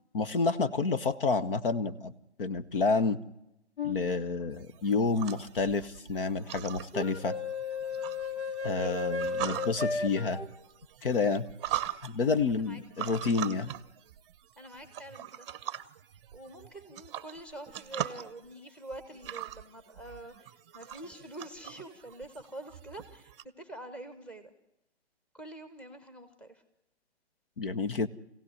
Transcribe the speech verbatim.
المفروض إن إحنا كل فترة عامة نبقى بنبلان ليوم مختلف، نعمل حاجة مختلفة، آه، نتبسط فيها كده يعني، بدل انا ال- معاك الروتين يعني. انا معاك فعلا في ده. وممكن كل شهر نيجي في الوقت اللي لما ابقى مفيش فلوس فيه ومفلسه خالص كده، نتفق على يوم زي ده، كل يوم نعمل حاجه مختلفه. جميل كده.